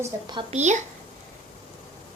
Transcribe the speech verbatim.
The puppy.